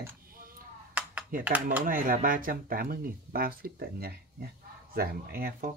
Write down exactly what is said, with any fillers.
Hiện tại mẫu này là ba trăm tám mươi nghìn, bao ship tận nhà nhé. Giảm AirPods